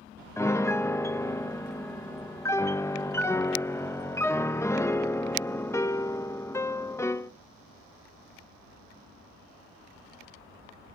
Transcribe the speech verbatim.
(no speech)